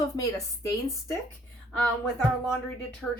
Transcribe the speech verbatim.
I've made a stain stick um, with our laundry detergent.